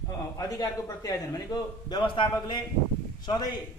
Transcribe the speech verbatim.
अधिकारको प्रत्यायोजन भनेको व्यवस्थापकले सधैँ